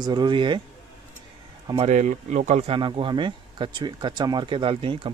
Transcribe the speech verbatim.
ज़रूरी है। हमारे लोकल खाना को हमें कच्चा मार के डालते हैं।